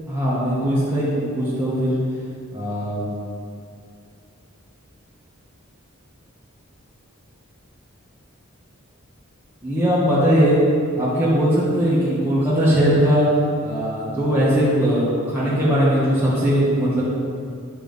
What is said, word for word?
हाँ, मैं तो इसका ही पूछता हूँ फिर। आ, ये आप बताइए, आप क्या बोल सकते हैं कि कोलकाता शहर का आ, दो ऐसे आ, खाने के बारे में जो सबसे मतलब